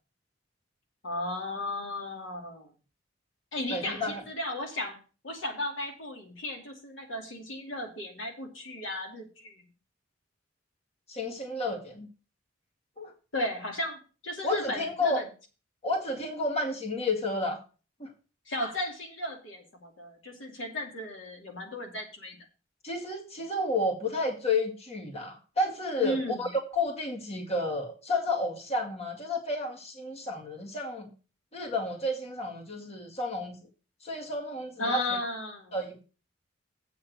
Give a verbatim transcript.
哦，哎，你对，就讲大概新资料，我想我想到那一部影片，就是那个《行星热点》那一部剧啊，日剧。行星热点，对，好像就是我只日本听过，日本我只听过慢行列车的。小镇新热点什么的，就是前阵子有蛮多人在追的。其实其实我不太追剧啦，但是我嗯有固定几个算是偶像吗？就是非常欣赏的人，像日本我最欣赏的就是松隆子，所以松隆子他结婚啊，的